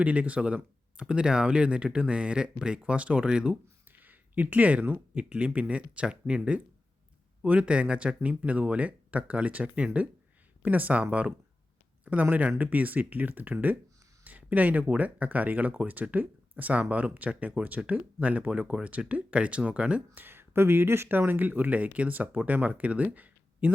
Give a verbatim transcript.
വീഡിയോയിലേക്ക് സ്വാഗതം. അപ്പോൾ ഇന്ന് രാവിലെ എഴുന്നേറ്റിട്ട് നേരെ ബ്രേക്ക്ഫാസ്റ്റ് ഓർഡർ ചെയ്തു. ഇഡ്ഡലി ആയിരുന്നു. ഇഡ്ഡലിയും പിന്നെ ചട്നി ഉണ്ട്, ഒരു തേങ്ങാ ചട്നിയും പിന്നെ അതുപോലെ തക്കാളി ചട്നി ഉണ്ട്, പിന്നെ സാമ്പാറും. അപ്പോൾ നമ്മൾ രണ്ട് പീസ് ഇഡ്ഡലി എടുത്തിട്ടുണ്ട്. പിന്നെ അതിൻ്റെ കൂടെ ആ കറികളൊക്കെ ഒഴിച്ചിട്ട് സാമ്പാറും ചട്നിയൊക്കെ ഒഴിച്ചിട്ട് നല്ലപോലെ കുഴച്ചിട്ട് കഴിച്ച് നോക്കാണ്. അപ്പോൾ വീഡിയോ ഇഷ്ടമാണെങ്കിൽ ഒരു ലൈക്ക് ചെയ്ത് സപ്പോർട്ട് ചെയ്യാൻ മറക്കരുത്.